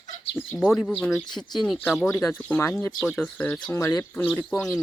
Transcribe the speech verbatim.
머리 부분을 지지니까 머리가 조금 안 예뻐졌어요. 정말 예쁜 우리 꽁이는